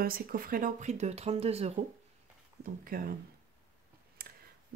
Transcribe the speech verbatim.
ces coffrets là au prix de trente-deux euros. Donc, euh,